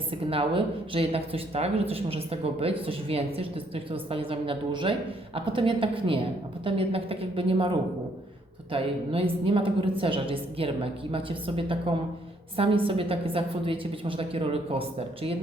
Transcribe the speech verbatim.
sygnały, że jednak coś tak, że coś może z tego być, coś więcej, że to jest coś, co zostanie z Wami na dłużej, a potem jednak nie, a potem jednak tak jakby nie ma ruchu. Tutaj no jest, nie ma tego rycerza, że jest giermek i macie w sobie taką, sami sobie takie zachowujecie być może taki rollercoaster, czy jednak